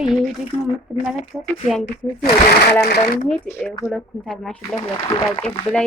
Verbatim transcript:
ይህ ደግሞ የምትመለከቱት የአንድ ኬጂ ወደ መሀል አምባ የሚሄድ ሁለት ኩንታል ማሽላ ሁለት ኩንታል ጤፍ ብላይ